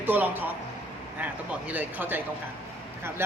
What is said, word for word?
ตัวรองท็อปอ่าต้องบอกนี้เลยเข้าใจตรงกันนะครับ